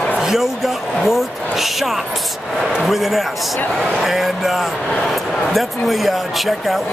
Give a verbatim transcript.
Yoga Workshops with an S. Yep. And uh, definitely uh, check out